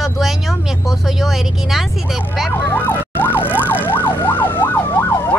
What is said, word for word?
Los dueños, mi esposo y yo, Eric y Nancy, de Pepper.